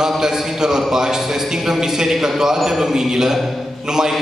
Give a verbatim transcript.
Noaptea Sfintelor Paști se stingă în biserică toate luminile, numai